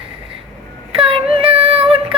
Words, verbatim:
கண்ணா உன்